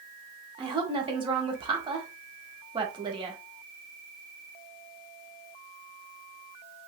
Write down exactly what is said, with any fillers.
I hope nothing's wrong with Papa, wept Lydia.